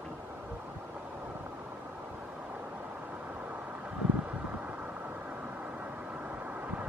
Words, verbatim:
(no speech)